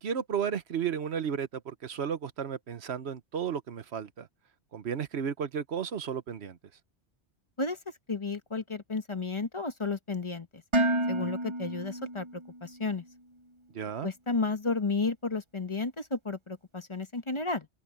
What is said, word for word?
Quiero probar a escribir en una libreta porque suelo acostarme pensando en todo lo que me falta. ¿Conviene escribir cualquier cosa o solo pendientes? Puedes escribir cualquier pensamiento o solo pendientes, según lo que te ayude a soltar preocupaciones. ¿Te Ya. cuesta más dormir por los pendientes o por preocupaciones en general?